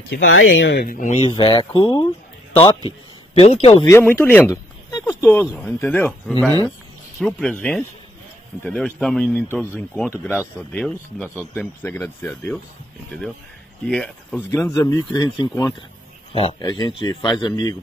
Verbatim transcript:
Que vai, hein? Um Iveco top. Pelo que eu vi, é muito lindo. É gostoso, entendeu? Uhum. Surpresente, entendeu? Estamos indo em todos os encontros, graças a Deus. Nós só temos que se agradecer a Deus, entendeu? E é, os grandes amigos que a gente se encontra. Ah. A gente faz amigo